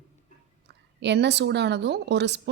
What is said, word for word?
எண்ணெய் சூடானதும் ஒரு ஸ்பூன்